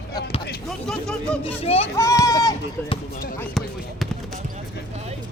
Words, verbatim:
Go, go, go, go! Dito niya dumakas.